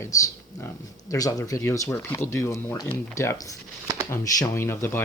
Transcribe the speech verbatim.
Um, there's other videos where people do a more in-depth um, showing of the Bible.